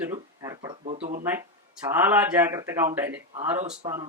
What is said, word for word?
పరిస్థితులు ఏర్పడబోతూ ఉన్నాయి. చాలా జాగ్రత్తగా ఉండాలి. ఆరో స్థానం